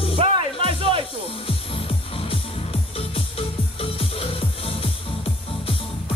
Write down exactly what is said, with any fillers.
Vai, mais oito.